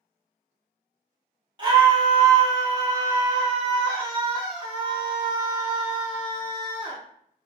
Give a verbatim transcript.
(no speech)